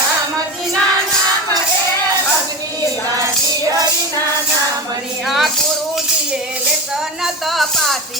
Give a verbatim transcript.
રામજીના નામ રે ભક્તિ લાગી હરિના નામની આ ગુરુજીએ લેસન તપાસી